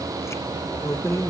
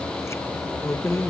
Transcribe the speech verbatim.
opening